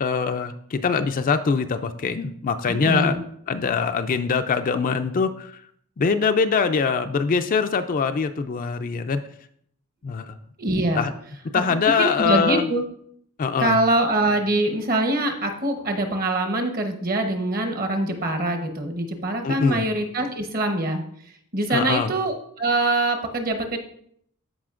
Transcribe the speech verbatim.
eee, kita nggak bisa satu kita pakai. Makanya Mhm. ada agenda keagamaan tuh beda-beda dia, bergeser satu hari atau dua hari ya kan. Heeh. Iya, Entah entah aku ada, pikir juga eee gitu. heeh. Kalau, eee, di misalnya aku ada pengalaman kerja dengan orang Jepara gitu, di Jepara kan Mhm. mayoritas Islam ya. Di sana itu, Heeh. eee, pekerja peke